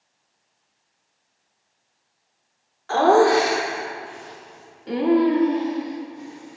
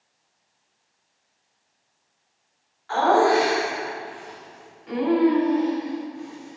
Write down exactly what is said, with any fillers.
Ah, mm.